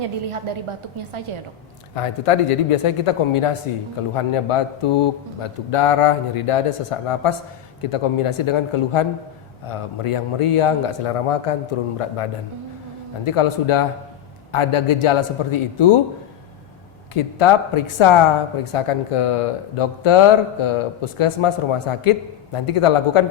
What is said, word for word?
Ya dilihat dari batuknya saja ya dok? Nah itu tadi, jadi biasanya kita kombinasi keluhannya batuk, batuk darah, nyeri dada, sesak napas, kita kombinasi dengan keluhan uh, meriang-meriang, nggak selera makan, turun berat badan. Hmm. Nanti kalau sudah ada gejala seperti itu, kita periksa, periksakan ke dokter, ke puskesmas, rumah sakit, nanti kita lakukan